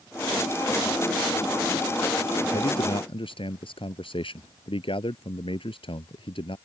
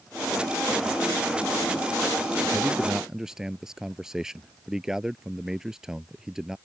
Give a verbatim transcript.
Teddy did not understand this conversation, but he gathered from the Major's tone that he did not